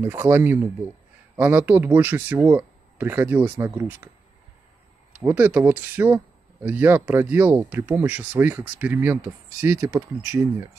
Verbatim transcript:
в хламину был. А на тот больше всего приходилась нагрузка. Вот это вот все я проделал при помощи своих экспериментов. Все эти подключения,